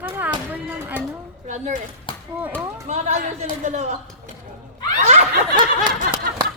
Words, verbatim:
Mahabol ng ano? Runner eh. Oo. Mga kaayos sila dalawa.